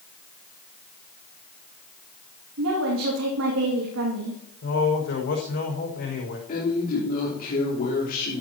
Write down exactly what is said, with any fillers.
No one shall take my baby from me. Oh, there was no hope anyway. Annie did not care where she